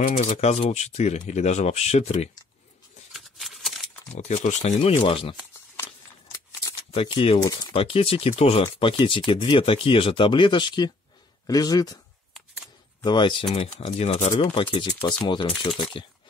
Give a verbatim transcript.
По-моему, я заказывал четыре, или даже вообще три. Вот я точно не, ну не важно. Такие вот пакетики, тоже в пакетике две такие же таблеточки лежит. Давайте мы один оторвем пакетик, посмотрим все-таки.